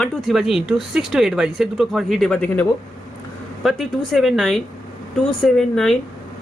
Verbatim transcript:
One two three বাজি into six two eight বাজি, সে দুটো ঘর হিট এবার দেখে নেব। পাতি two seven nine two seven nine